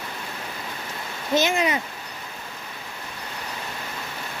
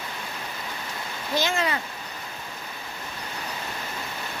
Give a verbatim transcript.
เฮียงกันนะ